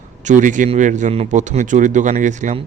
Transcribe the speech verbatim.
চুড়ি কিনবে, এর জন্য প্রথমে চুড়ির দোকানে গেছিলাম।